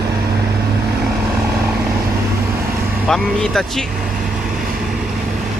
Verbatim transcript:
ปั๊มอิตาชิ